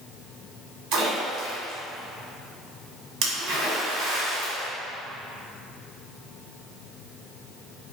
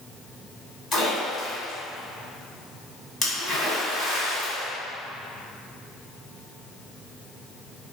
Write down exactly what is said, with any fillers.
(no speech)